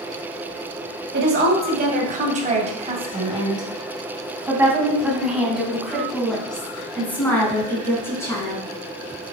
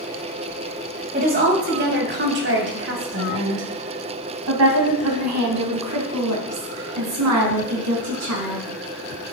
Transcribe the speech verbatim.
It is altogether contrary to custom, and... Oh, Beverly put her hand over the critical lips and smiled like a guilty child.